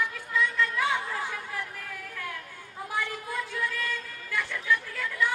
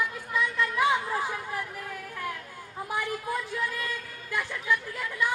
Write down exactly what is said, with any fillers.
पाकिस्तान का नाम रोशन करने हैं। हमारी फौजियों ने दहशतगर्द के खिलाफ